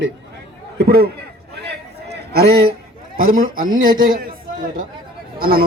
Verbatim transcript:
ఇప్పుడు అరే పదమూడు అన్ని అయితే అన్న